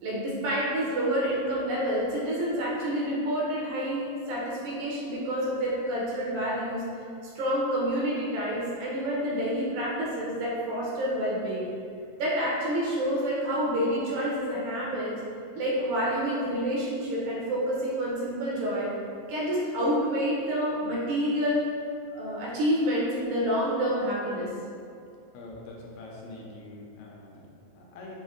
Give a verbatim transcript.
Like, despite these lower income levels, citizens actually reported high satisfaction because of their cultural values, strong community ties, and even the daily practices that foster well being. That actually shows like how daily choices and habits, like valuing relationship and focusing on simple joy, can just outweigh the material uh, achievements in the long term happiness. Oh, that's fascinating. Uh, I